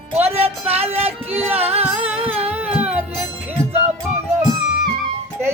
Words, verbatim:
ওরে তারে কি আর রেখে যাবো